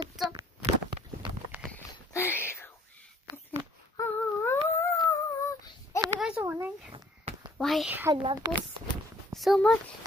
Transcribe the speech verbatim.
If you guys are wondering why I love this so much,